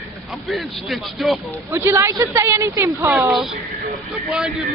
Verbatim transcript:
I'm being stitched up. Would you like to say anything, Paul?